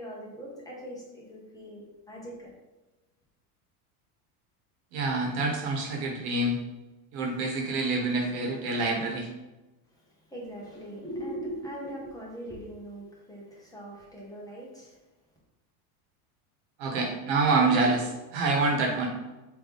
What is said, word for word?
all the books, at least it will feel magical. Yeah, that sounds like a dream. You would basically live in a fairy tale library. Exactly. And I would have cozy reading nook with soft yellow lights. Okay, now I'm jealous. I want that one.